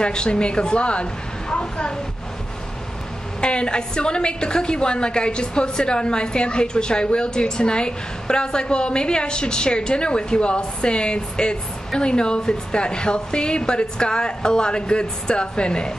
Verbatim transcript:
actually make a vlog. And I still want to make the cookie one like I just posted on my fan page, which I will do tonight. But I was like, well, maybe I should share dinner with you all, since it's, I don't really know if it's that healthy, but it's got a lot of good stuff in it.